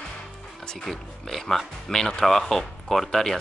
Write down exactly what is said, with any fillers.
Así que es más, menos trabajo cortar y hacer.